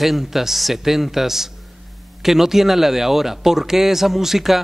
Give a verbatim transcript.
sesentas, setentas, que no tiene la de ahora. ¿Por qué esa música